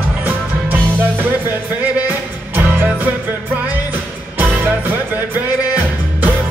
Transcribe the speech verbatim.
Let's whip it, baby. Let's whip it right. Let's whip it, baby.